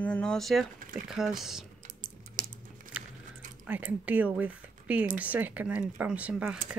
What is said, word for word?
the nausea because I can deal with being sick and then bouncing back